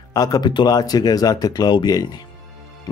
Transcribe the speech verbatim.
a kapitulacija ga je zatekla u Bijeljini.